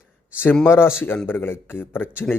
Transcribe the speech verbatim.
சிம்மராசி அன்பர்களுக்கு பிரச்சனை